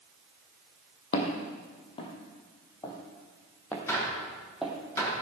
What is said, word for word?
(no speech)